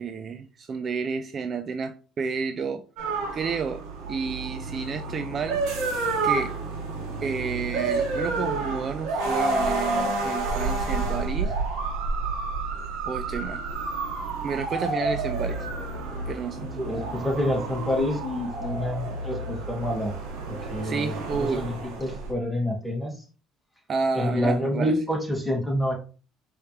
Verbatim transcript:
eh, son de Grecia, en Atenas, pero creo, y si no estoy mal, que eh, los primeros juegos modernos fueron en, en Francia, en París, o estoy mal. Mi respuesta final es en París, pero no sé. Sí, la respuesta final fue en París y fue una respuesta mala, porque sí, los uh. olímpicos fueron en Atenas ah, en el año mil ochocientos noventa.